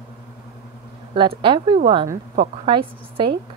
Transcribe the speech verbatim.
Let everyone, for Christ's sake,